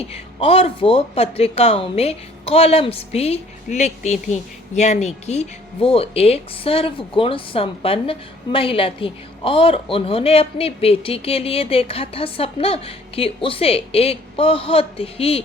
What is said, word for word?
और वो पत्रिकाओं में कॉलम्स भी लिखती थीं, यानी कि वो एक सर्वगुण संपन्न महिला थी। और उन्होंने अपनी बेटी के लिए देखा था सपना कि उसे एक बहुत ही